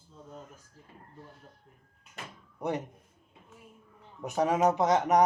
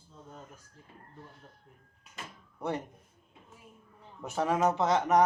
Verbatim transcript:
Uy. Basta na napaka na